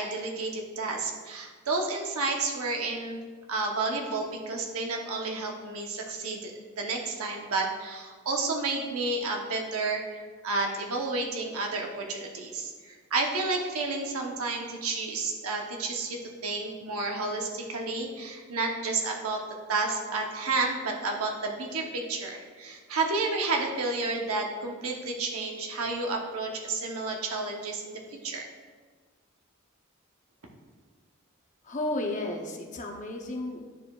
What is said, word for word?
delegated tasks. Those insights were in, uh, valuable because they not only helped me succeed the next time, but also made me uh, better at evaluating other opportunities. I feel like failing sometimes teaches, uh, teaches you to think more holistically, not just about the task at hand, but about the bigger picture. Have you ever had a failure that completely changed how you approach similar challenges in the future? Oh, yes, it's amazing